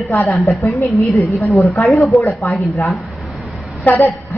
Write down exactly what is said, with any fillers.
அந்த பெண்ணின் மீது இவன் ஒரு கழுகு போல பாய்கின்றான். சதத்